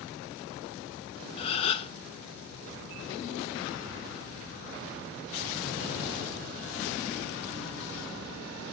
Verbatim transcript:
(no speech)